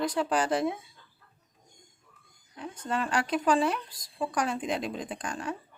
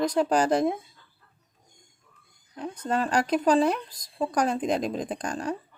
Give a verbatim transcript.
Terus apa adanya. Nah, sedangkan archive phonemes vokal yang tidak diberi tekanan